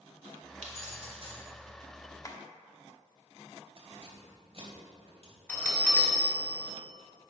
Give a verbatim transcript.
(no speech)